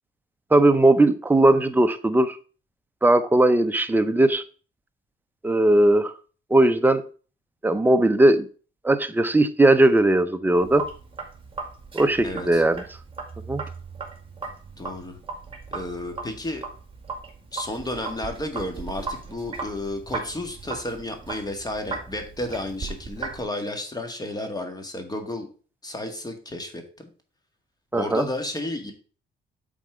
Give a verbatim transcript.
Tabii mobil kullanıcı dostudur. Daha kolay erişilebilir. Ee, O yüzden ya, mobilde açıkçası ihtiyaca göre yazılıyor o da. O şekilde Evet, yani. Hı hı. doğru. Ee, peki son dönemlerde gördüm artık bu e, kodsuz tasarım yapmayı vesaire webde de aynı şekilde kolaylaştıran şeyler var. Mesela Google Sites'ı keşfettim. Orada Aha. da şey